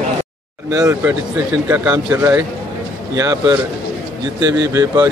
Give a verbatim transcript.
Terminal पेडिस्ट्रेशन का काम चल रहा है। यहाँ पर जितने भी व्यापारी